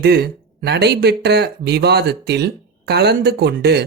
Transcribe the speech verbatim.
இது நடைபெற்ற விவாதத்தில் கலந்து கொண்டு